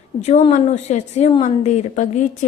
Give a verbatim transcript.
जो मनुष्य शिव मंदिर, बगीचे